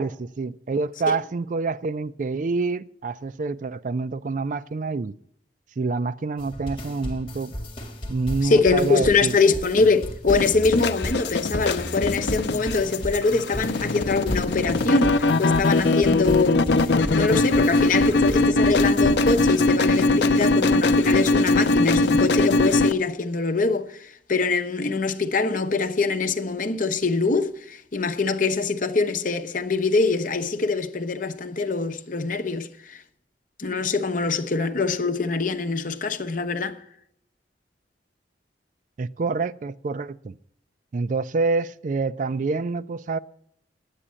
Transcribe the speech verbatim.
Sí, sí. Ellos cada Sí. cinco días tienen que ir, hacerse el tratamiento con la máquina y si la máquina no está en ese momento, Sí, no que no, sabría justo no está decirte. disponible. O en ese mismo momento, pensaba, a lo mejor en ese momento que se fue la luz estaban haciendo alguna operación o estaban haciendo, no lo sé, porque al final que estés arreglando un coche y se va la electricidad, pues bueno, al final es una máquina, es un coche que puedes seguir haciéndolo luego. Pero en, en un hospital, una operación en ese momento sin luz, imagino que esas situaciones se, se han vivido y es, ahí sí que debes perder bastante los, los nervios. No sé cómo lo, lo solucionarían en esos casos, la verdad. Es correcto, es correcto. Entonces, eh, también me puse a